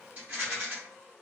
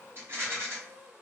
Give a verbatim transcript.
(no speech)